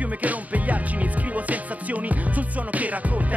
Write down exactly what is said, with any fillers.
fiume che rompe gli argini, scrivo sensazioni sul suono che racconta